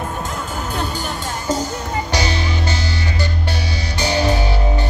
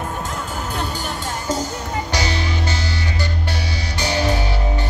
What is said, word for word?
(no speech)